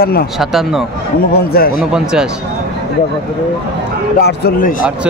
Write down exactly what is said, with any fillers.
সাতান্ন, উনপঞ্চাশ, উনপঞ্চাশ, আটচল্লিশ, আটচল্লিশ।